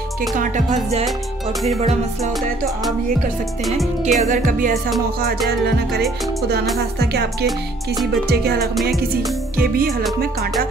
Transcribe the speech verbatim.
कि कांटा फंस जाए और फिर बड़ा मसला होता है। तो आप ये कर सकते हैं कि अगर कभी ऐसा मौका आ जाए, अल्लाह ना करे, खुदा ना खास्ता, कि आपके किसी बच्चे के हलक में या किसी के भी हलक में कांटा